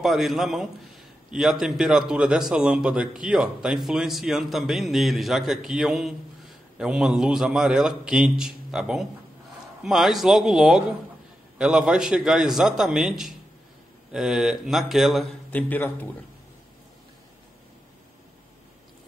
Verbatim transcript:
aparelho na mão e a temperatura dessa lâmpada aqui, ó, tá influenciando também nele, já que aqui é, um, é uma luz amarela quente, tá bom? Mas logo logo ela vai chegar exatamente é, naquela temperatura.